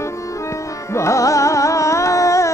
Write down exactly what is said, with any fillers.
வா